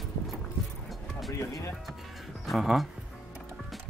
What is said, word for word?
Abrir ali, né? Aham. Uhum.